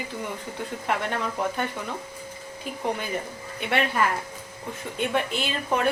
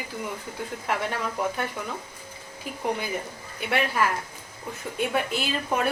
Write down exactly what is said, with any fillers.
তুমি ওষুধ ওষুধ খাবে না, আমার কথা শোনো, ঠিক কমে যাবে এবার। হ্যাঁ ওষুধ এবার এর পরে